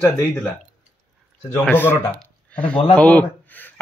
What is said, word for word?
ଟା ଦେଇଥିଲା ସେ ଜଙ୍ଗକରଟା ସେଟା ଗଲା